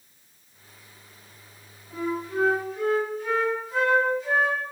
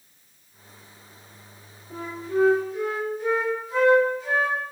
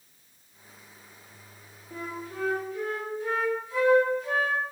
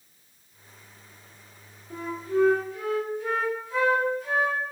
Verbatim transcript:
(no speech)